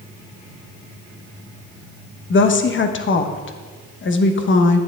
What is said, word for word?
Thus he had talked as we climbed